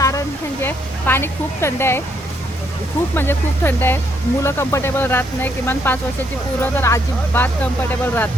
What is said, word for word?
कारण म्हणजे पाणी खूप थंड आहे, खूप म्हणजे खूप थंड आहे. मुलं कम्फर्टेबल राहत नाही, किमान पाच वर्षाची पोरं तर अजिबात कम्फर्टेबल राहत.